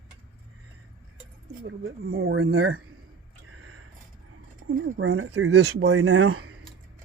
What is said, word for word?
A little bit more in there. I'm going to run it through this way now.